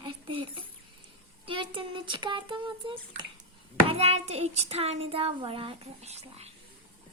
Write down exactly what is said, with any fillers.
Dörtünü çıkartamadık. Nerede üç tane daha var arkadaşlar.